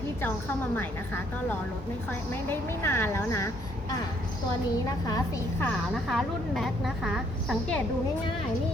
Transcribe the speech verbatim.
ที่จองเข้ามาใหม่นะคะก็รอรถไม่ค่อยไม่ได้ไม่นานแล้วนะอ่ะตัวนี้นะคะสีขาวนะคะรุ่นแม็กนะคะสังเกตดูง่ายๆนี่